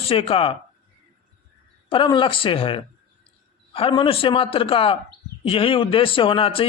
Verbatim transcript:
मनुष्य का परम लक्ष्य है। हर मनुष्य मात्र का यही उद्देश्य होना चाहिए।